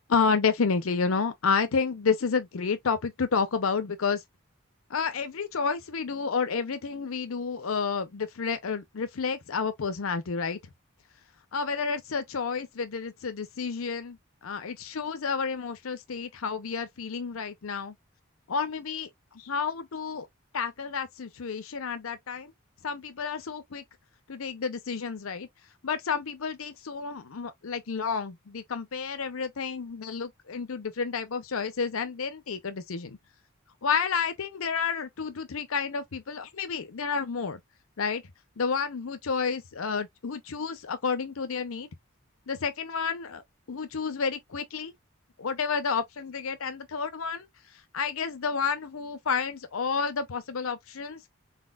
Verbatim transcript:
Uh, definitely, you know, I think this is a great topic to talk about because uh, every choice we do or everything we do uh, defle- uh, reflects our personality, right? Uh, whether it's a choice, whether it's a decision, uh, it shows our emotional state, how we are feeling right now, or maybe how to tackle that situation at that time. Some people are so quick to take the decisions, right? But some people take so m- like long. They compare everything, they look into different type of choices and then take a decision. While I think there are two to three kind of people, or maybe there are more, right? The one who choice, uh, who choose according to their need. The second one uh, who choose very quickly, whatever the options they get, and the third one, I guess, the one who finds all the possible options